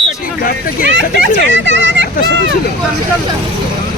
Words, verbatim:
গাড়িটা কি এর সাথে ছিল?